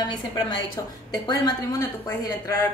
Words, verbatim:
A mí siempre me ha dicho, después del matrimonio tú puedes ir a entrar